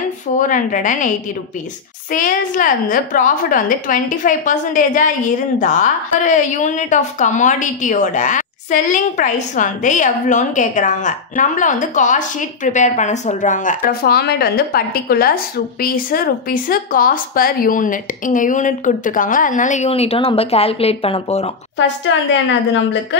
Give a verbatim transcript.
four hundred eighty rupees. சேல்ஸ்ல இருந்து profit வந்து twenty five பர்சன்டேஜா இருந்தா ஒரு யூனிட் ஆஃப் கமாடிட்டியோட செல்லிங் ப்ரைஸ் வந்து எவ்வளோன்னு கேட்குறாங்க. நம்மள வந்து காஸ்ட் ஷீட் ப்ரிப்பேர் பண்ண சொல்கிறாங்க. ஃபார்மேட் வந்து particulars rupees rupees cost per unit. இங்கே யூனிட் கொடுத்துருக்காங்களா, அதனால யூனிட்டும் நம்ம கால்குலேட் பண்ண போகிறோம். ஃபர்ஸ்ட் வந்து என்னது நம்மளுக்கு